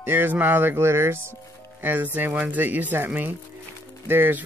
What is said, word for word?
There's my other glitters. They're the same ones that you sent me. There's